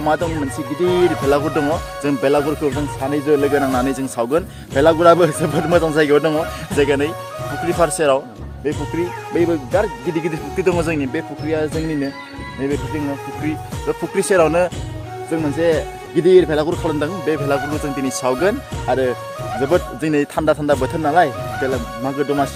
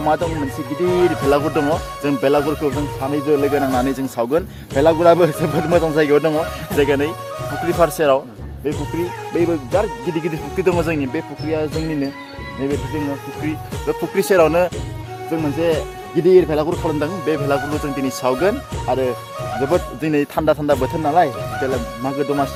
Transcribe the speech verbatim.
मा दं मोनसे गिदिर भेलागुर दङ जों भेलागुरखौ जों सानैजों लोगो नांनानै जों सावगोन भेलागुराबो जोबोद मोजां जायगायाव दङ जायगा नै फुख्रि फारसेराव बे फुख्रि बैबो बिराद गिदिर गिदिर फुख्रि दङ जोंनि बे फुख्रिया जोंनिनो नैबे जोङो फुख्रि बे फुख्रि सेरावनो जों मोनसे गिदिर भेलागुर खालामदों बे भेलागुरखौ जों दिनै सावगोन आरो जोबोद दिनै थान्दा थान्दा बोथोर नालाय मागो दमासि